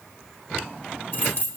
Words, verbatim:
(no speech)